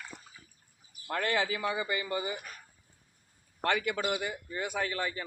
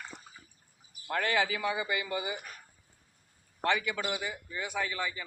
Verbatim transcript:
மழை அதிகமாக பெய்யும் போது பாதிக்கப்படுவது விவசாயிகளாகிய